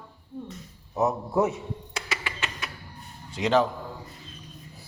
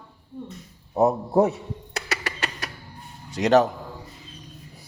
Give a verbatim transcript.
Ogoy. Sige daw.